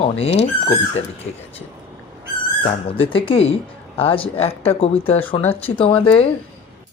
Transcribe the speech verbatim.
অনেক কবিতা লিখে গেছে। তার মধ্যে থেকেই আজ একটা কবিতা শোনাচ্ছি তোমাদের।